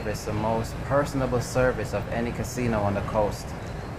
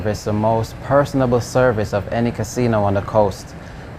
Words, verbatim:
It's the most personable service of any casino on the coast.